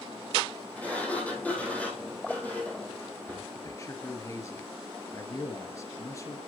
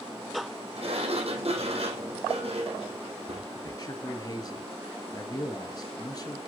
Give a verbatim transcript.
Picture pretty hazy. I realize closer